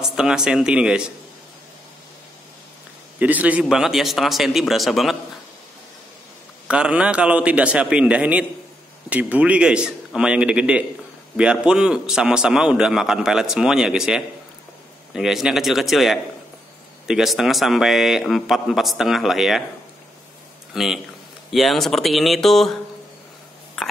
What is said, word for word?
setengah senti nih guys. Jadi selisih banget ya, setengah senti berasa banget. Karena kalau tidak saya pindah ini dibully guys sama yang gede-gede. Biarpun sama-sama udah makan pelet semuanya guys ya. Nih guys, ini yang kecil-kecil ya. Tiga setengah sampai empat empat setengah lah ya. Nih, yang seperti ini tuh